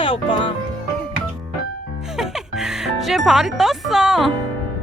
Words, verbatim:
오빠. 쟤 발이 떴어.